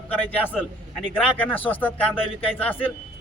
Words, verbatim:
करायची असेल आणि ग्राहकांना स्वस्तात कांदा विकायचा असेल